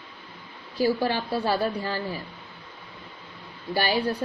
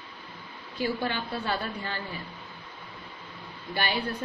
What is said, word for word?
के ऊपर आपका ज़्यादा ध्यान है। गाइस, ऐसा